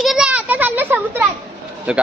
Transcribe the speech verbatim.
आता चाललो समुद्रात.